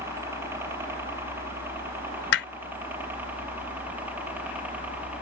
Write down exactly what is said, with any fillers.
(no speech)